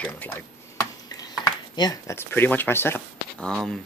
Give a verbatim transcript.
Germafly. Yeah, that's pretty much my setup. Um,